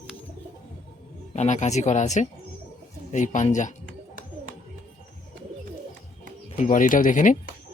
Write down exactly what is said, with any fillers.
নানা কাঁচি করা আছে। এই পাঞ্জা, ফুল বডিটাও দেখে নিন।